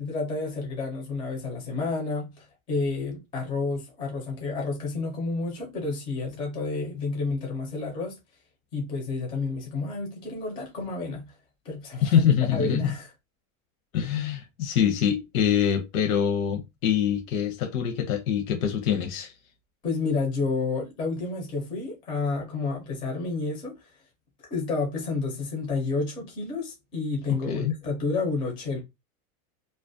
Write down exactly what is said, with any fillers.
Se trata de hacer granos una vez a la semana, eh, arroz, arroz, aunque arroz casi no como mucho, pero sí eh, trato de, de incrementar más el arroz. Y pues ella también me dice como, ay, ¿usted quiere engordar? Coma avena. Pero pues a mí no me gusta la avena. Sí, sí, eh, pero ¿y qué estatura y qué, ta- y qué peso tienes? Pues mira, yo la última vez que fui a como a pesarme y eso, estaba pesando sesenta y ocho kilos y Ok, tengo una estatura uno ochenta.